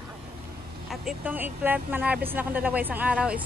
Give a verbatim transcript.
At itong eggplant, manharvest na akong dalawa isang araw.